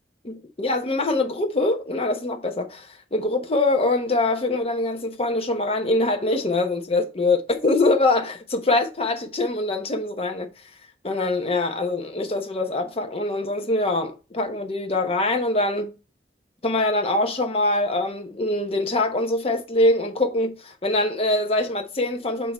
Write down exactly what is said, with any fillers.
Ja, also wir machen eine Gruppe, genau, das ist noch besser. Eine Gruppe und da fügen wir dann die ganzen Freunde schon mal rein, ihn halt nicht, ne? Sonst wäre es blöd. So war Surprise Party Tim und dann Tim so rein. Ne? Und dann, ja, also nicht, dass wir das abfacken und ansonsten, ja, packen wir die da rein und dann kann man ja dann auch schon mal ähm, den Tag und so festlegen und gucken, wenn dann, äh, sag ich mal, zehn von fünfzehn